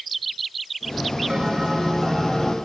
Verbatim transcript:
(no speech)